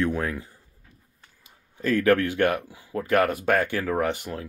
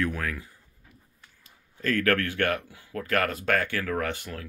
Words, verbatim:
Wing. A E W's got what got us back into wrestling.